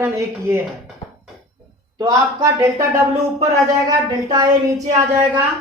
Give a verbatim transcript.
एक ये है, तो आपका डेल्टा डब्ल्यू ऊपर आ जाएगा, डेल्टा ए नीचे आ जाएगा।